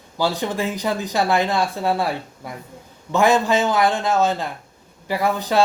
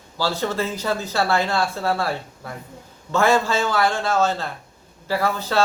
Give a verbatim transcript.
মানুষের মধ্যে হিংসা নিশা নাই না, আছে না নাই? নাই। ভাইয়ে ভাইয়ে মায়েরও না হয় না, টাকা পয়সা